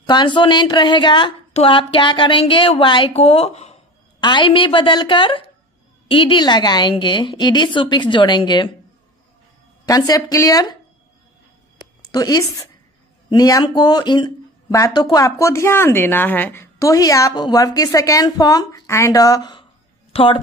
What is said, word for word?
Consonant रहेगा तो आप क्या करेंगे, वाई को आई में बदलकर ईडी लगाएंगे, ईडी सुफिक्स जोड़ेंगे। Concept clear? तो इस नियम को, इन बातों को आपको ध्यान देना है, तो ही आप वर्ब की सेकेंड फॉर्म एंड थर्ड